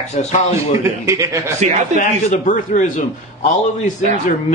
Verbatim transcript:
Access Hollywood and yeah. see, I think back to the birtherism. All of these things yeah. are